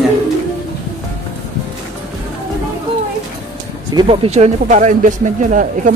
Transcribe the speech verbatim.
Sige po, picture niyo po para investment niyo na. Ikaw